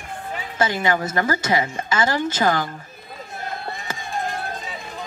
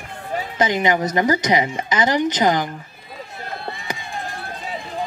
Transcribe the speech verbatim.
Batting now is number ten, Adam Chung.